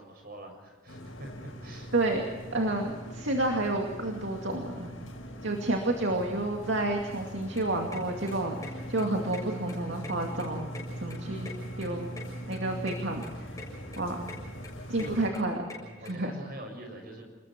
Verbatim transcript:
怎么说啦？对，嗯，现在还有更多种了。就前不久我又再重新去玩过，结果就有很多不同种的花招，怎么去丢那个飞盘，哇，进步太快了。